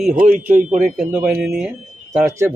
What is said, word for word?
হইচই করে কেন্দ্র বাহিনী নিয়ে তারা হচ্ছে